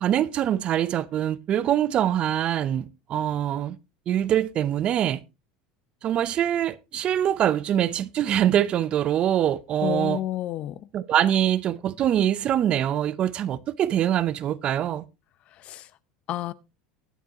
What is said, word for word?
관행처럼 자리 잡은 불공정한 어 일들 때문에 정말 실 실무가 요즘에 집중이 안 될 정도로 어 어. 좀 많이 좀 고통이스럽네요. 이걸 참 어떻게 대응하면 좋을까요? 아.